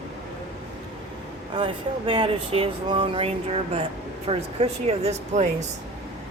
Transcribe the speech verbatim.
Well, I feel bad if she is the Lone Ranger, but for as cushy of this place,